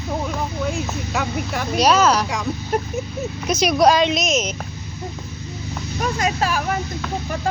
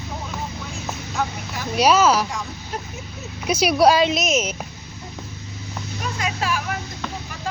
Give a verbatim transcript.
So long ways. Come, come, yeah. Come. Because you go early. Because I thought I want to go, but